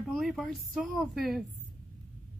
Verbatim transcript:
I believe I saw this.